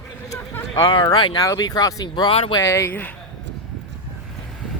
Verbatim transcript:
All right, now we'll be crossing Broadway.